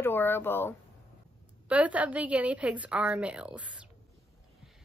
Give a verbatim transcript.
adorable. Both of the guinea pigs are males.